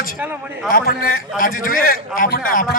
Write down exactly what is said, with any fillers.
આપણને આજે જોઈએ આપણને આપણા